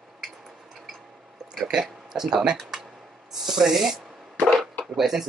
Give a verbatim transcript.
이렇게 하신 다음에 스프레이 그리고 에센스